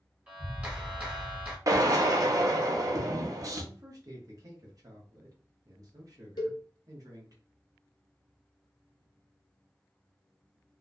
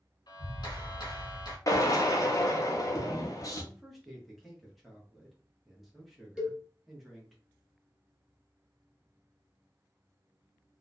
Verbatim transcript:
He first ate the cake of chocolate, then some sugar, and drank